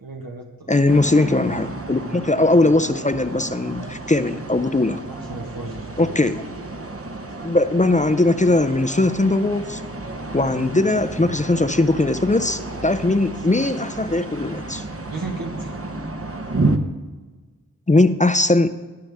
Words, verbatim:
يعني الممثلين كمان بحب، ممكن او او لو وصلت فاينل مثلا كامل او بطوله. زي الفل. اوكي. ب- بقى عندنا كده مينيسوتا تيمبر وولفز، وعندنا في مركز خمسة وعشرين بوكلين نتس. بوكلين نتس انت عارف مين مين احسن في تاريخ بوكلين نتس؟ جيسون كيد. مين احسن